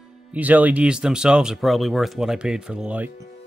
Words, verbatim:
These L E Ds themselves are probably worth what I paid for the light.